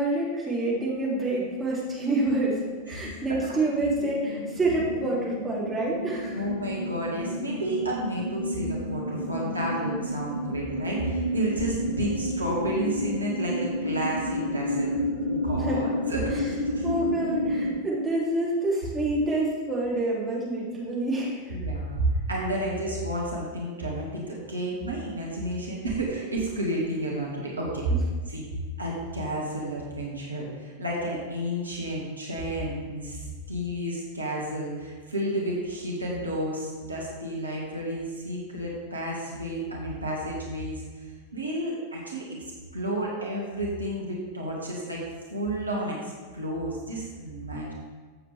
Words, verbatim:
You're creating a breakfast universe. Next you will say syrup waterfall, right? Oh my god, yes. Maybe a maple syrup waterfall. That would sound great, right? He'll just dip strawberries in it like a classy peasant gods. Oh god, this is the sweetest word ever, literally. Yeah. And then I just want something dramatic again. My imagination is creating a lot today. Okay. See, a castle adventure. Like an ancient, giant, mysterious castle filled with hidden doors, dusty libraries, secret passway, I mean passageways. We'll actually explore everything with torches like full on explores. Just imagine.